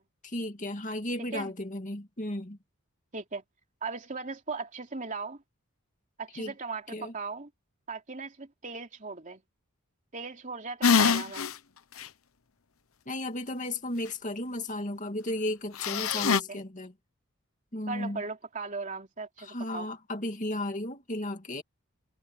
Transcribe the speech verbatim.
ठीक है, हाँ ये भी ठीक है। डाल दी मैंने। हम्म। ठीक है। अब इसके बाद इसको अच्छे से मिलाओ। अच्छे से ठीक टमाटर है। पकाओ, ताकि ना इसमें तेल छोड़ दे। तेल छोड़ जाए तो डालना है। नहीं, अभी तो मैं इसको मिक्स कर रही हूँ मसालों का, अभी तो यही कच्चे मसाले ठीक इसके है। अंदर। कर लो हम्म। कर लो, पका लो आराम से, अच्छे से पकाओ। हाँ, अभी हिला रही हूँ, हिला के।